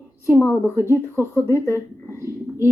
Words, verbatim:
Всі мали би ходити, ходити